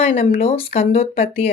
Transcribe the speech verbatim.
రామాయణంలో స్కందోత్పత్తి